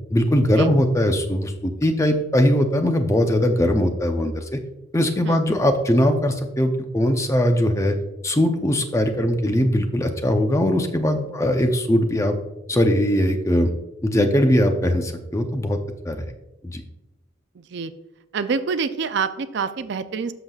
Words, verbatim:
बिल्कुल गर्म होता है, सू सूती टाइप का ही होता है, मगर बहुत ज़्यादा गर्म होता है वो अंदर से। फिर उसके बाद जो आप चुनाव कर सकते हो कि कौन-सा जो है सूट उस कार्यक्रम के लिए बिल्कुल अच्छा होगा, और उसके बाद अ, एक सूट भी आप, सॉरी, ये एक जैकेट भी आप पहन सकते हो, तो बहुत अच्छा रहेगा। जी। जी। अ, बिल्कुल देखिए आपने काफ़ी बेहतरीन